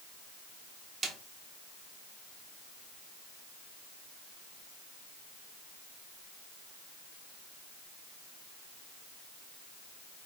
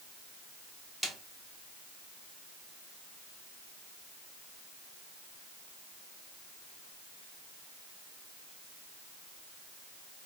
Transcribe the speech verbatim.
(no speech)